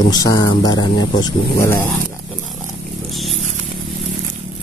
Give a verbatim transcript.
sambarannya bosku, walah nggak kena lagi bos.